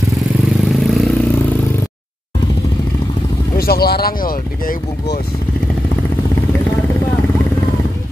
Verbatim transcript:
Besok larang yo, dikei bungkus.